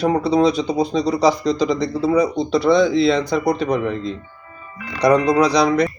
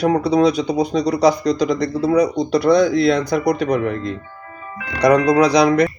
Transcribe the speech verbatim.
সম্পর্কে তোমরা যত প্রশ্ন করো আজকে উত্তরটা দেখতে তোমরা উত্তরটা এই অ্যান্সার করতে পারবে আর কি, কারণ তোমরা জানবে